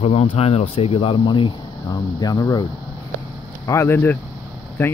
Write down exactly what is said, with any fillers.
for a long time. That'll save you a lot of money um, down the road. All right, Linda.